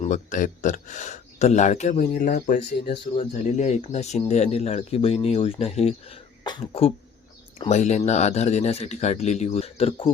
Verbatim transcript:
बघतायत तर तर लाडक्या बहिणीला पैसे येण्यास सुरुवात झालेली आहे. एकनाथ शिंदे यांनी लाडकी बहिणी योजना ही खूप महिलांना आधार देण्यासाठी काढलेली होती. तर खूप